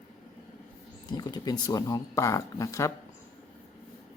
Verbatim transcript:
นี่ก็จะเป็นส่วนของปากนะครับ